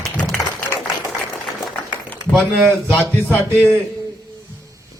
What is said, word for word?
पण जातीसाठी